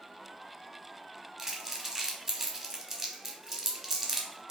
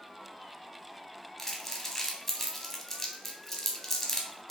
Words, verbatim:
(no speech)